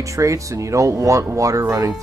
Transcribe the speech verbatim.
nitrates and you don't want water running through